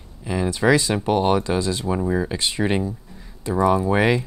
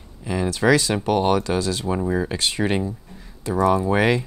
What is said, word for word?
And it's very simple. All it does is when we're extruding the wrong way,